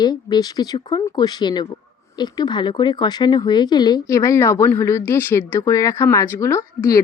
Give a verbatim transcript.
বেশ কিছুক্ষণ কষিয়ে নেব। একটু ভালো করে কষানো হয়ে গেলে এবার লবণ হলুদ দিয়ে সেদ্ধ করে রাখা মাছগুলো দিয়ে